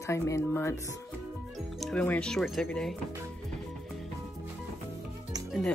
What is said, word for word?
time in months. I've been wearing shorts every day. And then